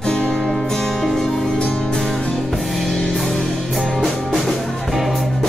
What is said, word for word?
(no speech)